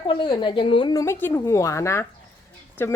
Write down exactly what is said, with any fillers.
คนอื่นน่ะอย่างหนูหนูไม่กินหัวนะจะ